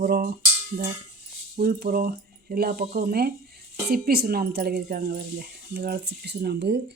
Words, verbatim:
புறம் இந்த உள்புறம் எல்லா பக்கமுமே சிப்பி சுண்ணாம்பு தடவிருக்காங்க பாருங்க. இந்த காலத்து சிப்பி சுண்ணாம்பு